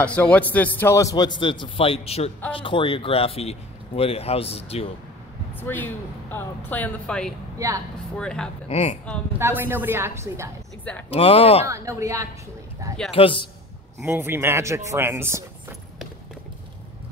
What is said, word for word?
So what's this? Tell us what's the fight um, choreography. What? How does it do? It's where you uh, plan the fight. Yeah. Before it happens. Mm. Um, that way nobody actually dies. Exactly. Oh. Not, nobody actually dies. Yeah. Because movie magic, friends.